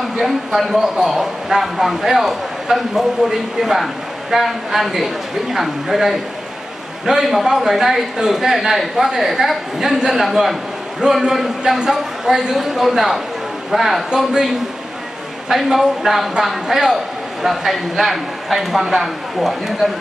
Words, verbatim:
Viếng phần mộ tổ Đàm Hoàng Thái Hậu, thân mẫu vua Đinh Tiên Hoàng đang an nghỉ vĩnh hằng nơi đây, nơi mà bao đời nay từ thế hệ này qua thế hệ khác nhân dân làm vườn luôn luôn chăm sóc, quay giữ tôn đạo và tôn vinh thánh mẫu Đàm Hoàng Thái Hậu là thành làng, thành hoàng đàn của nhân dân.